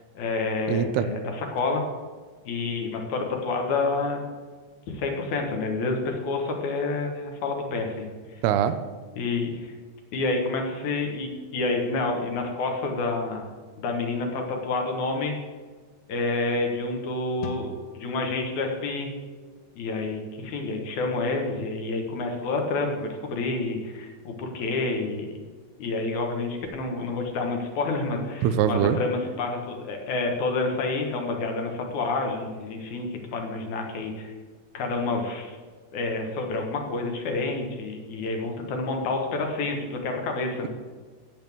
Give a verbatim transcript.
Eita. É, da sacola. E, mas toda tatuada cem por cento, né? Desde o pescoço até a sola do pé, assim. Tá. E, e aí começa a ser... E, e aí, não, e nas costas da, da menina tá tatuado o nome é, de, um do, de um agente do F B I. E aí, enfim, aí chamam eles e, e aí começa toda a trama para descobrir o porquê. E, e aí, obviamente, que eu não, não vou te dar muito spoiler, mas, Por favor. mas a trama se passa tudo, é, é, toda essa aí, então, baseada nas tatuagens, enfim, que tu pode imaginar que aí cada uma é sobre alguma coisa diferente. E, e aí vão tentando montar os pedacinhos do quebra-cabeça.